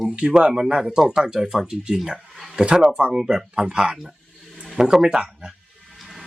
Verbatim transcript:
ผมคิดว่ามันน่าจะต้องตั้งใจฟังจริงๆอ่ะแต่ถ้าเราฟังแบบผ่านๆอ่ะมันก็ไม่ต่างนะ